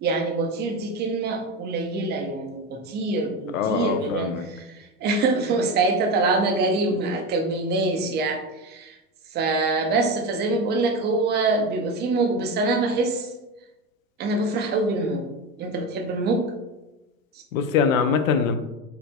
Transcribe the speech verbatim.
يعني بطير دي كلمة قليلة يعني بطير آه، آه، بيطير يعني. فاهمِك. وساعتها طلعنا جري وما كمّلناش يعني. فبس، فزي ما باقول لك هو بيبقى في موج، بس أنا باحس أنا بافرح أوي بالموج. أنت بتحب الموج؟ بُصّي، أنا عامةً